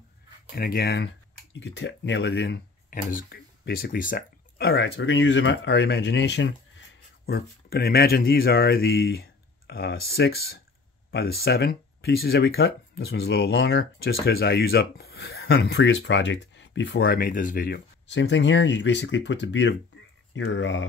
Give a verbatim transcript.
And again, you could t nail it in and it's basically set. All right, so we're going to use our imagination. We're going to imagine these are the uh, six by the seven pieces that we cut. This one's a little longer just because I used up on a previous project before I made this video. Same thing here. You basically put the bead of your uh,